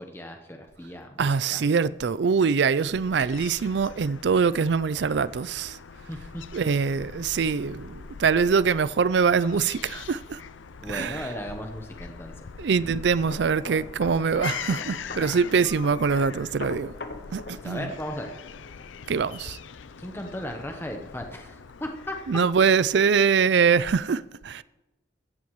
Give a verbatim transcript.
historia, geografía, Ah, música. cierto. Uy, ya, yo soy malísimo en todo lo que es memorizar datos. Eh, sí, tal vez lo que mejor me va es música. Bueno, a ver, hagamos música entonces. Intentemos saber qué, cómo me va. Pero soy pésimo con los datos, te lo digo. A ver, vamos a ver. Ok, vamos. ¿Quién cantó la raja del fat? No puede ser.